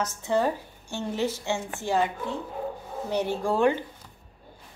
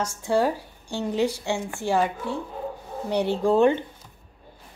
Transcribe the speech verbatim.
Class third, English N C E R T, Marigold.